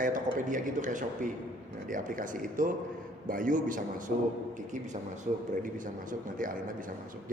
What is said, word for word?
kayak Tokopedia gitu, kayak Shopee. Nah di aplikasi itu Bayu bisa masuk, Kiki bisa masuk, Freddy bisa masuk, nanti Alina bisa masuk.